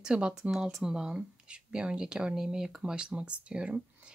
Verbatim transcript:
Tığ battının altından bir önceki örneğime yakın başlamak istiyorum.